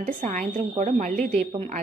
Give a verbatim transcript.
అంటే సాయంత్రం కూడా మళ్ళీ దీపం